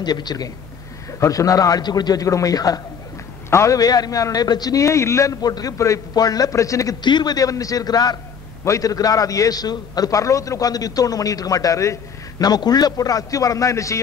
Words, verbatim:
ஜெபிச்சிருக்கேன். அவர் சொன்னாரா அடிச்சு குடிச்சு வச்சுக்கணும் ஐயா. ஆகவே அருமையான பிரச்சனையே இல்லைன்னு போட்டிருக்கு. பிரச்சனைக்கு தீர்வு தேவன் செய்திருக்கிறார், வைத்திருக்கிறார். அது இயேசு. அது பரலோகத்தில் உட்கார்ந்து யுத்தம் ஒண்ணு பண்ணிட்டு இருக்க மாட்டாரு. நமக்குள்ள போடுற அத்திவாரம் தான் என்ன செய்யும்.